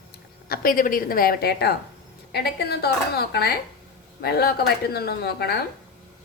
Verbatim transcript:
അപ്പോൾ ഇതിവിടെ ഇരുന്ന് വേവട്ടെ കേട്ടോ. ഇടയ്ക്കൊന്ന് തുറന്ന് നോക്കണേ, വെള്ളമൊക്കെ വറ്റുന്നുണ്ടോ എന്ന് നോക്കണം.